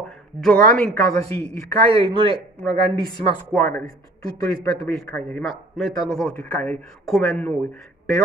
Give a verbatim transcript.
giocano in casa sì, il Cagliari non è una grandissima squadra, tutto rispetto per il Cagliari, ma non è tanto forte il Cagliari come a noi, però